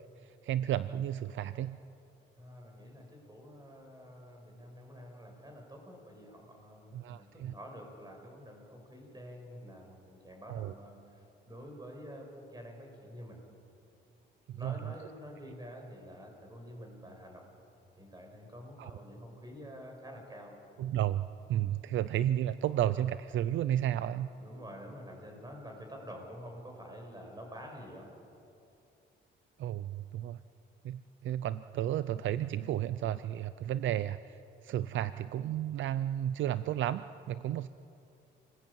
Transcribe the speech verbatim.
khen thưởng cũng như xử phạt ấy. À, mình nghĩ là chính phủ, ơ, Việt Nam đang cũng đang làm khá là tốt á, bởi vì họ À, thế chứng à? tỏ được là cái vấn đề về không khí đang là một tình trạng báo Ồ, động, ờ, đối với, ơ, quốc gia đang phát triển như mình. đúng rồi, Nói đúng rồi. nói nói riêng ra á thì là ở Thành phố Hồ Chí Minh và Hà Nội hiện tại đang có mức Ờ, độ ô nhiễm không khí, a, khá là cao. top đầu, ừm, thế là thấy hình như là top đầu trên cả thế giới luôn hay sao ấy. Đúng rồi, nếu mà nằm trên nó nằm trên top đầu cũng hông có phải là nói bá hay gì đâu. Ồ, đúng rồi. Thế thế còn tớ tớ thấy là chính phủ hiện giờ thì, à, cái vấn đề, à, xử phạt thì cũng đang chưa làm tốt lắm. Và có một